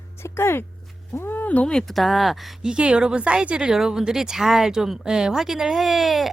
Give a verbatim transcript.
색깔 음 너무 예쁘다. 이게 여러분 사이즈를 여러분들이 잘 좀 예, 확인을 해